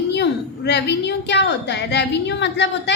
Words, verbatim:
Revenue revenue क्या होता है? रेवेन्यू मतलब होता है